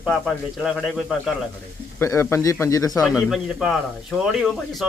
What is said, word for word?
ਪਾ ਪਾ ਵਿੱਚ ਲਾ ਖੜੇ ਕੋਈ ਪਾ ਕਰ ਲਾ ਖੜੇ ਪੰਜੀ ਪੰਜੀ ਦੇ ਹਿਸਾਬ ਨਾਲ ਪੰਜੀ ਪੰਜੀ ਦੇ ਪਹਾੜ ਛੋੜ ਹੀ ਉਹ ਭਾਜੀ